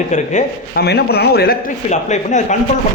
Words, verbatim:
இருக்கு நம்ம என்ன பண்ணலாம் ஒரு எலக்ட்ரிக் ஃபீல்ட் அப்ளை பண்ணி அதை கண்ட்ரோல்